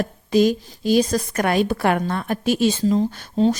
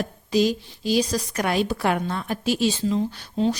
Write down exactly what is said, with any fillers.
ਅਤੇ ਇਹ ਸਬਸਕ੍ਰਾਈਬ ਕਰਨਾ ਅਤੇ ਇਸ ਨੂੰ